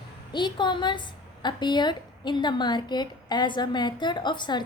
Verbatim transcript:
E-commerce appeared in the market as a method of searching